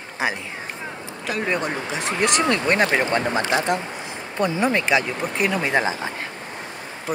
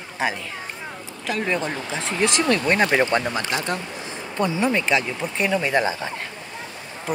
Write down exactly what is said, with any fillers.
Vale. Hasta luego, Lucas. Y yo soy muy buena, pero cuando me atacan, pues no me callo, porque no me da la gana.